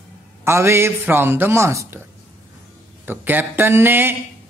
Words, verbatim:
away from the master। तो captain ने